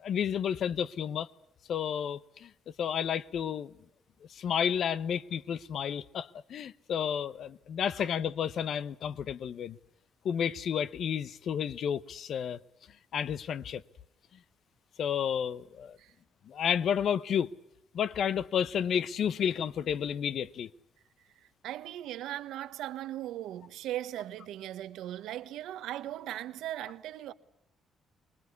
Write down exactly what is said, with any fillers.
a reasonable sense of humor. So, so I like to smile and make people smile. So uh, that's the kind of person I'm comfortable with, who makes you at ease through his jokes uh, and his friendship. So, uh, and what about you? What kind of person makes you feel comfortable immediately? I mean, you know, I'm not someone who shares everything, as I told. Like, you know, I don't answer until you